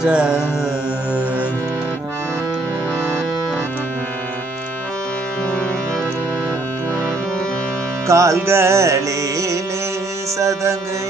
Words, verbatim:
人，கால்களிலே சதங்கை